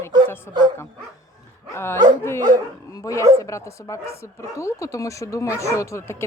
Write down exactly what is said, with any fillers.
який ця собака. Люди бояться брати собак з притулку, тому що думають, що от таке